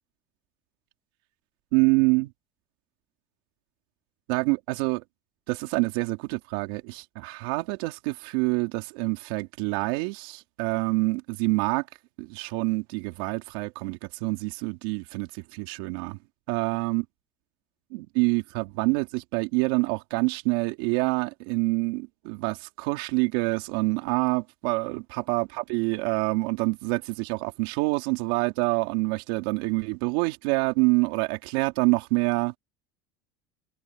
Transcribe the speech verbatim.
Hm, sagen also, das ist eine sehr, sehr gute Frage. Ich habe das Gefühl, dass im Vergleich, ähm, sie mag schon die gewaltfreie Kommunikation, siehst du, die findet sie viel schöner. Ähm, Die verwandelt sich bei ihr dann auch ganz schnell eher in was Kuscheliges und ah, Pa- Papa, Papi, ähm, und dann setzt sie sich auch auf den Schoß und so weiter und möchte dann irgendwie beruhigt werden oder erklärt dann noch mehr.